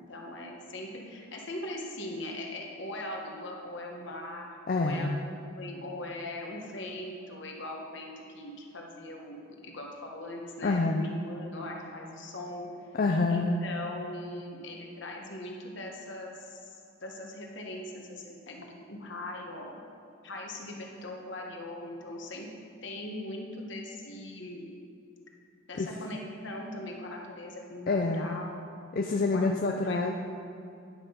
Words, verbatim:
Então é sempre é sempre assim, é é ou é a lua, ou é o mar, ou é a É. nuvem, ou é o vento, igual o vento que que fazia o igual tu falou antes, né, o Aham. truano lá que faz o som. Aham. Então, ele traz muito dessas dessas referências, assim, eh, do um raio, ó, o raio se libertou, clareou, então sempre tem muito desse dessa Esse conexão também com a natureza, com o É, natural, esses com a elementos naturais.